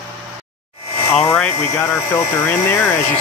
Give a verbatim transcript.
All right, we got our filter in there. As you